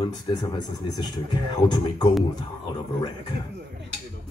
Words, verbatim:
Und deshalb heißt das nächste Stück How to Make Gold Out of a Rag.